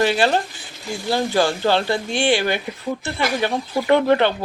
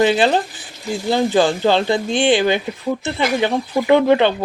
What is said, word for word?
হয়ে গেল, দিয়ে দিলাম জল। জলটা দিয়ে এবার একটা ফুটতে থাকবে, যখন ফুটে উঠবে টক